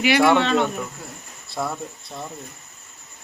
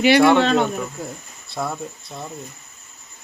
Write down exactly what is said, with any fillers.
ചാറ് ചാറ് ചാറ്